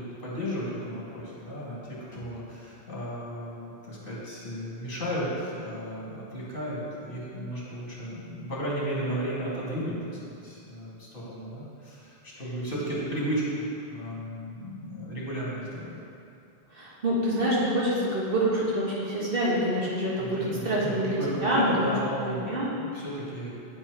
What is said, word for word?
поддерживают в этом вопросе, да, а те, кто, а, так сказать, э, мешают, а, отвлекают, их немножко лучше, м, по крайней мере, на время отодвинуть, так сказать, э, в сторону, да, чтобы все-таки эту привычку, ам, регулярно сделать. Ну, ты знаешь, не хочется как бы рушить вообще все связи. Конечно же, это будет Вот, э, стрессом хотел для бы тебя, потому что, например, например все-таки